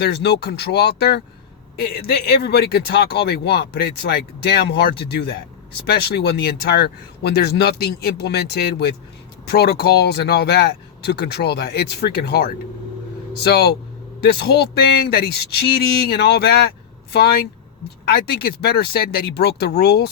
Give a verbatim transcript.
there's no control out there, it, they, everybody can talk all they want, but it's like damn hard to do that, especially when the entire, when there's nothing implemented with protocols and all that to control that. It's freaking hard. So this whole thing that he's cheating and all that, fine. I think it's better said that he broke the rules